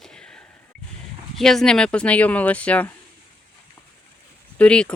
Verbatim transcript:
Я з ними познайомилася торік